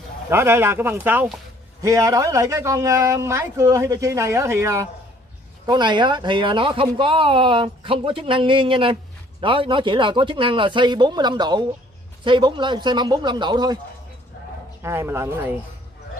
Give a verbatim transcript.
Đó, đây là cái phần sau. Thì đối với lại cái con máy cưa Hitachi này á, thì con này á, thì nó không có không có chức năng nghiêng nha anh em. Đó, nó chỉ là có chức năng là xoay bốn mươi lăm độ, xoay bốn xoay mâm bốn mươi lăm độ thôi. Ai mà làm cái này